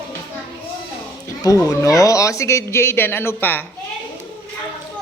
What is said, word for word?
Puno. O, sige, Jayden, ano pa?